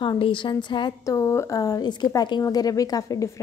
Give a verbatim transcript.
foundations है, तो इसकी पैकिंग वगैरह भी काफ़ी डिफरेंट